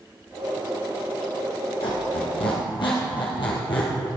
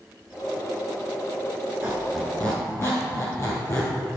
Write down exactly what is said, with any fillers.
(no speech)